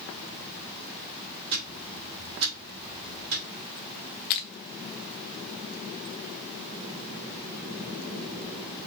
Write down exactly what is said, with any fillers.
(no speech)